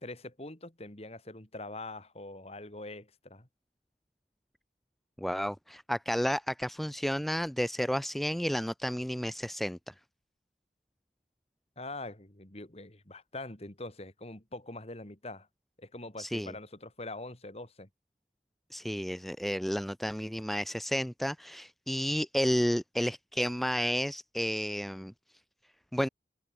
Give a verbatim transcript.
trece puntos te envían a hacer un trabajo, algo extra. Wow. Acá, la, acá funciona de cero a cien y la nota mínima es sesenta. Ah, vi- eh, bastante, entonces, es como un poco más de la mitad. Es como para si para Sí, nosotros fuera once, doce. sí, es- eh, la nota mínima es sesenta y el, el esquema es, em, bueno,